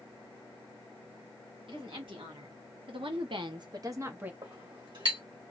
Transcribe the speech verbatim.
It is an empty honor, for the one who bends but does not break.